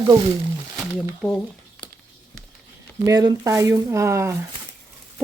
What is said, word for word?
gawin. Ayan po. Meron tayong uh,